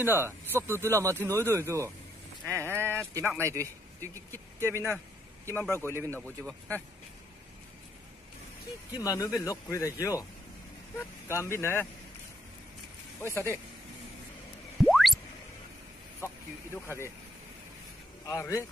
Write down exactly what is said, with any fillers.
nè, sắp từ từ làm mà thì nói rồi rồi. À, tí nặng này thì, tí cái cái cái bên nè, cái mà bao gọi lên bên nào bố chú bố. Cái mà nó bên lốc quỳ đấy chứ. Cam bên này. Ôi sao thế? Fuck you, itu khade. Are